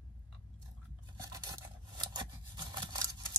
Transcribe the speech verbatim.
(no speech)